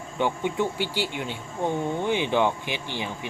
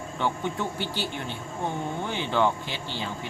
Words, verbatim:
ดอกปุจุปิจิอยู่นี่โอ้ยดอกเฮ็ดนี่อย่างพี่